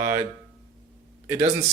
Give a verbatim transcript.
Uh, it doesn't